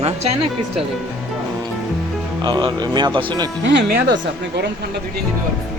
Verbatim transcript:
না China crystal এগুলো। আর মেয়াদ আছে নাকি? হ্যাঁ মেয়াদ আছে, আপনি গরম ঠান্ডা দুইটাই নিতে পারবেন।